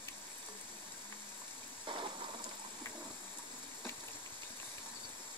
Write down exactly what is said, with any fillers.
(no speech)